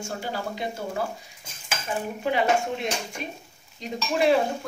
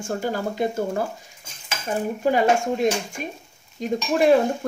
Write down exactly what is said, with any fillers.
சொல்லிட்டு நமக்கே தோணும். பாருங்க உப்பு நல்லா சூடு ஏறிடுச்சு. இது கூடவே வந்து